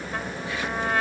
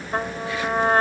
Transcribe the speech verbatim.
(no speech)